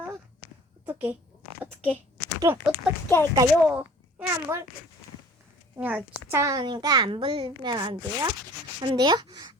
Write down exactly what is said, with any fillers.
어떡해 어떡해 좀 어떻게 할까요? 그냥 안 볼, 그냥 귀찮으니까 안 보면 안 돼요? 안 돼요?